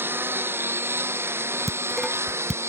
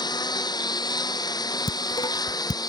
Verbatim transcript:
(no speech)